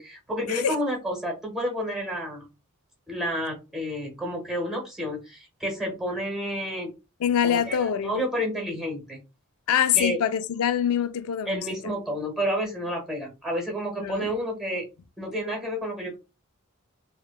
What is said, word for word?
Porque tiene como una cosa, tú puedes poner la, la eh, como que una opción que se pone En como que aleatorio. aleatorio pero inteligente, Ah, sí, para que que siga el mismo tipo de el música. mismo tono, pero a veces no la pega. A veces como que pone Mm. uno que no tiene nada que ver con lo que yo